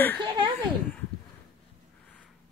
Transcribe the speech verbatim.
can't have him.